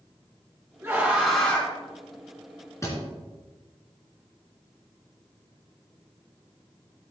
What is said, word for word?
(no speech)